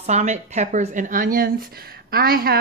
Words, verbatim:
balsamic peppers and onions. I have